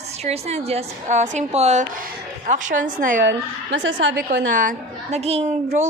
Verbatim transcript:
gestures and just uh, simple actions na yun, masasabi ko na naging role